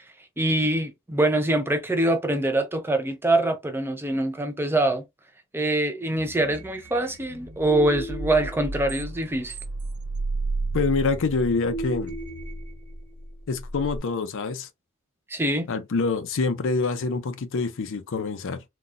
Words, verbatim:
Y bueno, siempre he querido aprender a tocar guitarra, pero no sé, nunca he empezado. Eh, ¿iniciar es muy fácil o es o al contrario es difícil? Pues mira que yo diría que es como todo, ¿sabes? Sí, Al plo- siempre va a ser un poquito difícil comenzar.